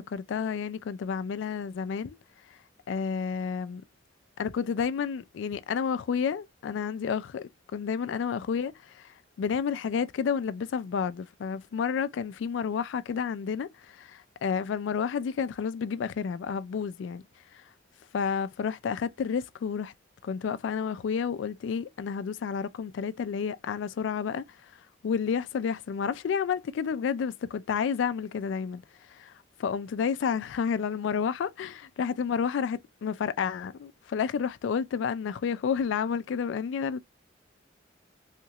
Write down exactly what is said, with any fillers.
افتكرتها يعني كنت بعملها زمان. آم، انا كنت دايما يعني انا واخويا، انا عندي اخ، كنت دايما انا واخويا بنعمل حاجات كده ونلبسها في بعض. ففي مرة كان في مروحة كده عندنا، آه، فالمروحة دي كانت خلاص بتجيب اخرها بقى هتبوظ يعني. ف... فرحت اخدت الريسك ورحت، كنت واقفة انا واخويا وقلت ايه، انا هدوس على رقم ثلاثة اللي هي اعلى سرعة بقى، واللي يحصل يحصل. معرفش ليه عملت كده بجد، بس كنت عايزة اعمل كده دايما. فقمت دايسة على المروحة، راحت المروحة راحت مفرقعة. في الاخر رحت قلت بقى ان اخويا هو اللي عمل كده، لاني انا